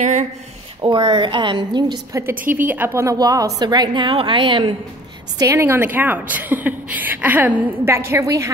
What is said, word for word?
or um, you can just put the T V up on the wall. So right now I am standing on the couch. um, back here we have